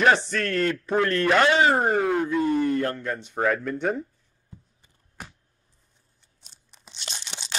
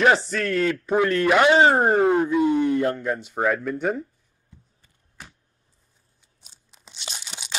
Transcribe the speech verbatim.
Jesse Puljujarvi, Young Guns for Edmonton.